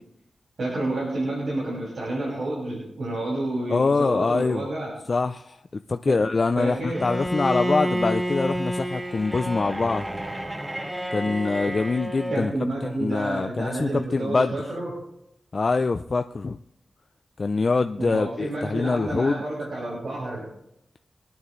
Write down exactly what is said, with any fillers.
فاكر لما كابتن مجدي ما كان بيفتح لنا الحوض ونقعدوا اه يظبط ايوه الوجع؟ صح. فاكر انا احنا فاكر. اتعرفنا على بعض بعد كده رحنا ساحة كومبوز مع بعض. كان جميل جدا كابتن مجدي كابتن. ده كان ده اسمه قلب كابتن المتوسط، بدر. فاكره؟ ايوه فاكره. كان يقعد وفي بيفتح مجدي لنا ده قاعد الحوض. برضك على البحر.